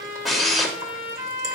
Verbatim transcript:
(no speech)